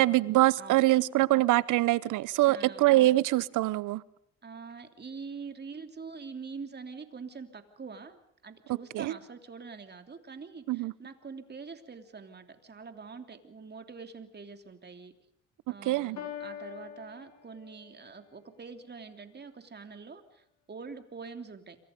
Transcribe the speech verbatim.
Big boss reels కూడా కొన్ని బాగా ట్రెండ్ అయితున్నాయి. సో, ఆ! ఎక్కువ ఏవి చూస్తావు నువ్వు? ఆహ్, ఈ రీల్సు, ఈ మీమ్స్ అనేవి కొంచెం తక్కువ. అంటే ఓకే. చూస్తాను అసలు చూడనని గాదు. కానీ హుహు. నాకు కొన్ని పేజెస్ తెలుసనమాట. చాలా బావుంటాయి. మోటివేషన్ పేజెస్ ఉంటాయి. ఓకే. ఆహ్, ఆ తర్వాత కొన్ని ఆహ్, ఒక పేజ్‌లో ఏంటంటే ఒక ఛానెల్‌లో ఓల్డ్ పోయెమ్స్ ఉంటాయి.